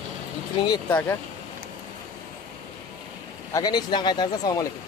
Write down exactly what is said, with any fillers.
Di tringgit tak? Agak ni sedang kaitan. Assalamualaikum.